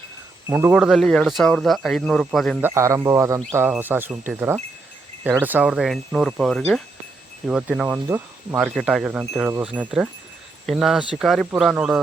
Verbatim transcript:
ಮುಂಡಗೋಡದಲ್ಲಿ ಎರಡು ಸಾವಿರದ ಐದುನೂರು ರೂಪಾಯಿಂದ ಆರಂಭವಾದಂಥ ಹೊಸ ಶುಂಠಿ ದರ ಎರಡು ಸಾವಿರದ ಎಂಟುನೂರು ರೂಪಾಯಿವರೆಗೆ ಇವತ್ತಿನ ಒಂದು ಮಾರ್ಕೆಟ್ ಆಗಿದೆ ಅಂತ ಹೇಳ್ಬೋದು ಸ್ನೇಹಿತರೆ. ಇನ್ನು ಶಿಕಾರಿಪುರ ನೋಡೋ